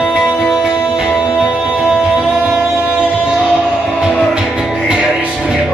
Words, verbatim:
(no speech)